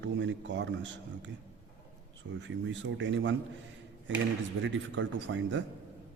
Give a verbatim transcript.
too many corners. Okay, so if you miss out any one, again it is very difficult to find the